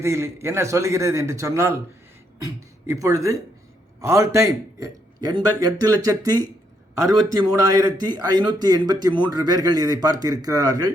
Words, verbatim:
இதில் என்ன சொல்லுகிறது என்று சொன்னால், இப்பொழுது ஆல் டைம் எண்ப எட்டு லட்சத்தி அறுபத்தி மூணாயிரத்தி ஐநூற்றி எண்பத்தி மூன்று பேர்கள் இதை பார்த்திருக்கிறார்கள்.